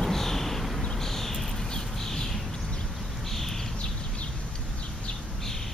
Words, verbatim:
(no speech)